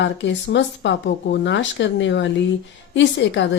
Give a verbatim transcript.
के समस्त पापों को नाश करने वाली इस एकादशी